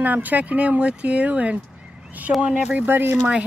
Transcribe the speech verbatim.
I'm checking in with you and showing everybody my